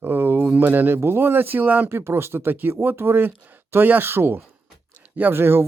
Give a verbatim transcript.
У мене не було на цій лампі, просто такі отвори. То я що? Я вже його